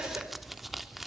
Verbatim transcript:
(no speech)